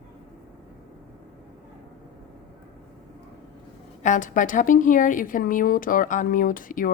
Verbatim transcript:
And by tapping here, you can mute or unmute your